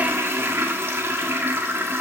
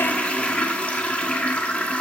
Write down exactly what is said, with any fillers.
(no speech)